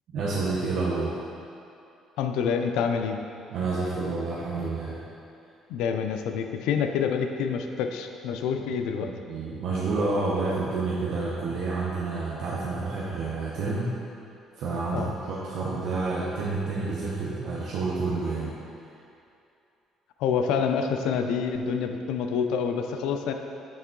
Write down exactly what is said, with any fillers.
يا صديقي، ايه الاخبار؟ الحمد لله، انت عامل ايه؟ انا زي الفل والله، الحمد لله. دايما يا صديقي. فينك كده؟ بقالي كتير ما شفتكش. مشغول في ايه دلوقتي؟ مشغول اه والله في الدنيا كده. الكليه عندنا انت عارف انها اخر ترم، فعندك اه. مشروع التخرج ده الترم التاني بالذات بيبقى الشغل كله يعني. هو فعلا اخر سنه دي الدنيا بتكون مضغوطه قوي، بس خلاص